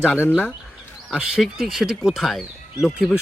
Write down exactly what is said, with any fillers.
জানেন না, আর সেটি সেটি কোথায় লক্ষ্মীপুর